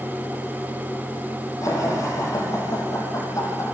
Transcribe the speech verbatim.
(no speech)